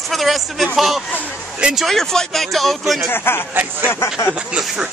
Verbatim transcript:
For the rest of it, Paul, enjoy your flight back to Oakland.